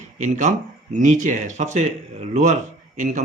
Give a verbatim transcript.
income नीचे है, सबसे लोअर इनकम